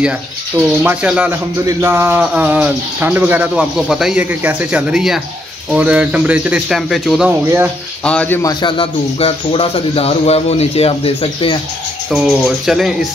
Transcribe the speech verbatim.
तो माशाल्लाह अल्हम्दुलिल्लाह ठंड वगैरह तो आपको पता ही है कि कैसे चल रही है और टेम्परेचर इस टाइम पे चौदह हो गया। आज माशाल्लाह धूप का थोड़ा सा दीदार हुआ है, वो नीचे आप देख सकते हैं। तो चलें इस